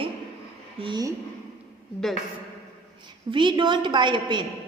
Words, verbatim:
he does. We don't buy a pen.